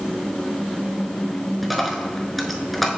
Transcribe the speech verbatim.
(no speech)